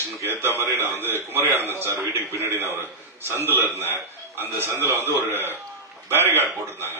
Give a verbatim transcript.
எனக்கு ஏத்த மாதிரி நான் வந்து குமரியானந்தன் சார் வீட்டுக்கு பின்னாடி நான் ஒரு சந்துல இருந்தேன். அந்த சந்துல வந்து ஒரு பேரிகார்டு போட்டிருந்தாங்க.